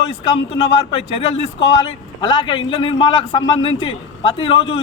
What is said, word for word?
ఇసుక అమ్ముతున్న వారిపై చర్యలు తీసుకోవాలి. అలాగే ఇండ్ల నిర్మాణాలకు సంబంధించి ప్రతిరోజు